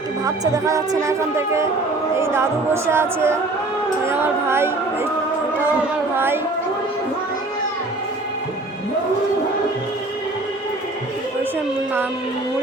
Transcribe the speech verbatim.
ভাবছে দেখা যাচ্ছে না এখান থেকে। এই দাদু বসে আছে, ওই আমার ভাই, এটাও আমার ভাই। ওই সে